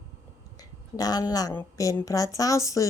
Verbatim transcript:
ด้านหลังเป็นพระเจ้าเสื